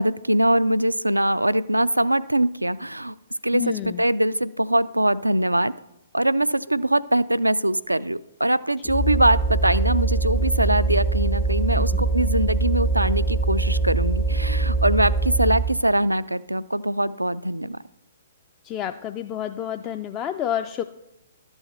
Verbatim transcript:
मदद की ना और मुझे सुना और इतना समर्थन किया, उसके लिए सच में हुँ। तहे दिल से बहुत-बहुत धन्यवाद। और अब मैं सच में बहुत बेहतर महसूस कर रही हूँ और आपने जो भी बात बताई ना मुझे जो भी सलाह दिया कहीं न कहीं मैं उसको अपनी ज़िंदगी में उतारने की कोशिश करूँगी और मैं आपकी सलाह की सराहना करती हूँ। आपका बहुत-बहुत धन्यवाद। जी, आपका भी बहुत-बहुत धन्यवाद और शुक